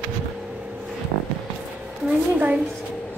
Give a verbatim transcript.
Mana guys?